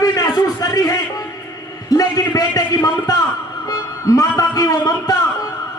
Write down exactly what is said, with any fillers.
भी महसूस कर रही है, लेकिन बेटे की ममता, माता की वो ममता